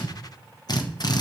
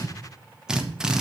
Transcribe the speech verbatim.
(no speech)